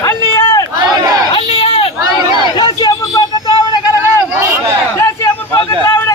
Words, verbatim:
அள்ளியர் அள்ளியர் தேசிய முற்போக்கு திராவிட கழகம் தேசிய முற்போக்கு திராவிட